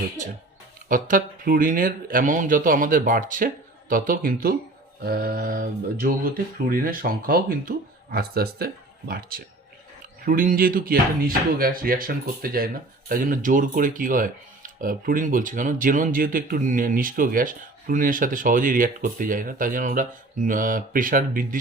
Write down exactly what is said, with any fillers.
হচ্ছে, অর্থাৎ ফ্লুরিনের অ্যামাউন্ট যত আমাদের বাড়ছে তত কিন্তু যৌগতে ফ্লুরিনের সংখ্যাও কিন্তু আস্তে আস্তে বাড়ছে। ফ্লুরিন যেহেতু কি একটা নিষ্ক্রিয় গ্যাস, রিয়াকশন করতে যায় না, তাই জন্য জোর করে কি হয়, ফ্লুরিন বলছি কেন, জেনন যেহেতু একটু নিষ্ক্রিয় গ্যাস, ফ্লুরিনের সাথে সহজেই রিয়াক্ট করতে যায় না, তাই জন্য আমরা প্রেশার বৃদ্ধি